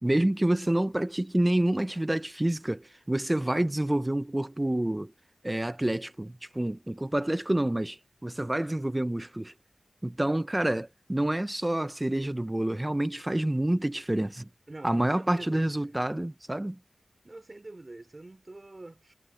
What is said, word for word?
Mesmo que você não pratique nenhuma atividade física, você vai desenvolver um corpo é, atlético. Tipo, um, um corpo atlético não, mas você vai desenvolver músculos. Então, cara, não é só a cereja do bolo, realmente faz muita diferença. Não, A com maior parte do certeza. resultado, sabe? Não, sem dúvida, isso eu não tô.